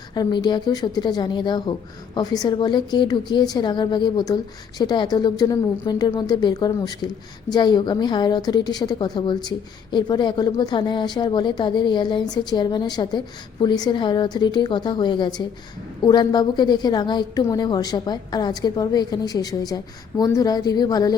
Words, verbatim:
আর মিডিয়াকেও সত্যিটা জানিয়ে দেওয়া হোক। অফিসার বলে, কে ঢুকিয়েছে রাঙার ব্যাগে বোতল সেটা এত লোকজনের মুভমেন্টের মধ্যে বের করা মুশকিল। যাই হোক, আমি হায়ার অথরিটির সাথে কথা বলছি। এরপরে একলব্য থানায় আসে আর বলে তাদের এয়ারলাইন্সের চেয়ারম্যানের সাথে পুলিশের হায়ার অথরিটির কথা হয়ে গেছে। উড়ানবাবুকে দেখে রাঙা একটু মনে ভরসা পায়। আর আজকের পর্ব এখানেই শেষ হয়ে যায়। বন্ধুরা, রিভিউ ভালো